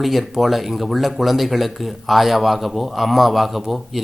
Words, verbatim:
போல இங்கு உள்ள குழந்தைகளுக்கு ஆயாவாகவோ அம்மாவாகவோ